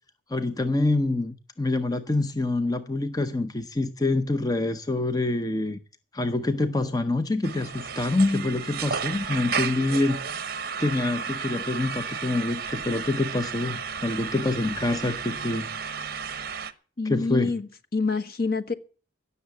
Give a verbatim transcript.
Ahorita me, me llamó la atención la publicación que hiciste en tus redes sobre algo que te pasó anoche, que te asustaron. ¿Qué fue lo que pasó? No entendí bien. Tenía que quería preguntarte como qué qué fue lo que te pasó. Algo te pasó en casa, ¿qué, qué, qué fue? Y imagínate.